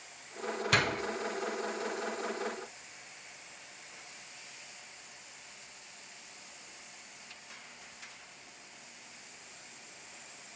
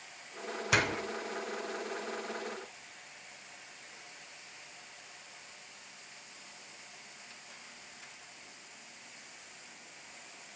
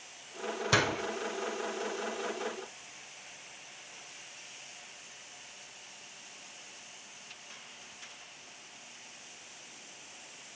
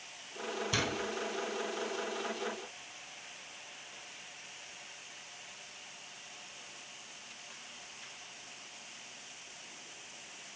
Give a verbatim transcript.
(no speech)